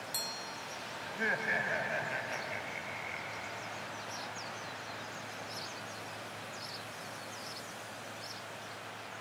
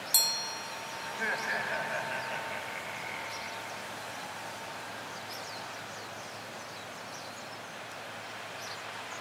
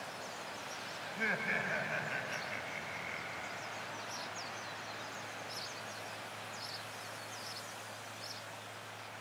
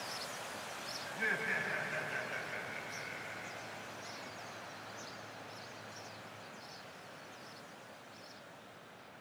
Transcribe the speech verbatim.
(no speech)